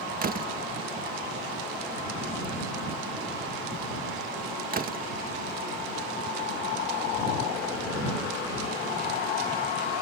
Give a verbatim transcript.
(no speech)